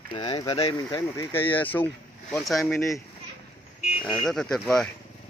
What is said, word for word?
Đấy, và đây mình thấy một cái cây sung bonsai mini à, rất là tuyệt vời.